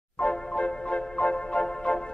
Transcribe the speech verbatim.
(no speech)